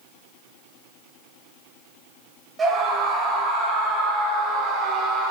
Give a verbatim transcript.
(no speech)